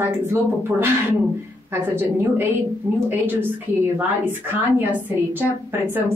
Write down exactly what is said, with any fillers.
tak zelo popularen, kak se reče, new age, new agerski val iskanja sreče, predvsem